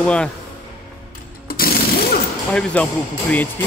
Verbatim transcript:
Uma, uma revisão para o cliente que